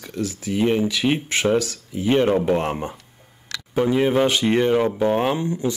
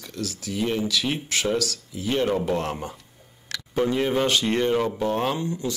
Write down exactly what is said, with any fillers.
zdjęci przez Jeroboama. Ponieważ Jeroboam